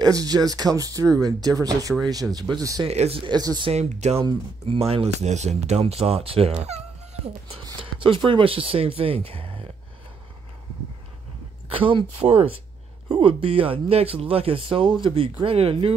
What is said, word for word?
It just comes through in different situations, but it's the same. It's it's the same dumb mindlessness and dumb thoughts. Yeah. So it's pretty much the same thing. Come forth, who would be our next lucky soul to be granted a new